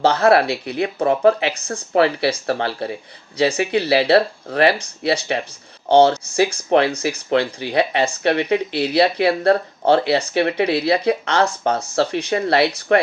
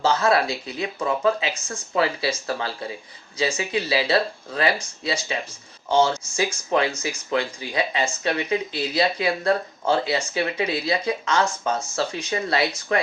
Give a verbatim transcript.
बाहर आने के लिए प्रॉपर एक्सेस पॉइंट का इस्तेमाल करें, जैसे कि लैडर, रैंप्स या स्टेप्स। और six point six point three है एक्सकेवेटेड एरिया के अंदर और एक्सकेवेटेड एरिया के आसपास सफिशिएंट लाइट्स को